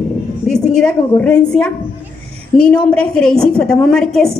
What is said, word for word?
Distinguida concurrencia, mi nombre es Gracie Fatama Márquez,